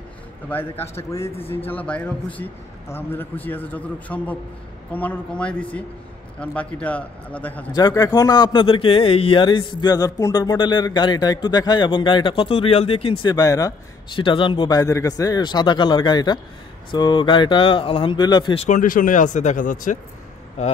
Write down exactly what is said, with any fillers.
তো ভাইদের কাজটা করে দিতেছি ইনশাল্লাহ, ভাইয়েরাও খুশি, আলহামদুলিল্লাহ খুশি আছে, যতটুকু সম্ভব কমানোর কমাই দিছি, কারণ বাকিটা আল্লাহ দেখা যায়। যাই হোক, এখন আপনাদেরকে এই ইয়ারিস দুই হাজার পনেরো মডেলের গাড়িটা একটু দেখাই এবং গাড়িটা কত রিয়াল দিয়ে কিনছে ভাইয়েরা সেটা জানবো ভাইদের কাছে। সাদা কালার গাড়িটা, সো গাড়িটা আলহামদুলিল্লাহ ফ্রেশ কন্ডিশনে আছে দেখা যাচ্ছে।